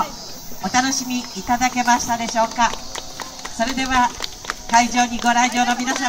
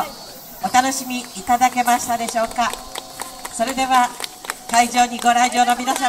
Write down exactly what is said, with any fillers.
お楽しみいただけましたでしょうか。それでは会場にご来場の皆様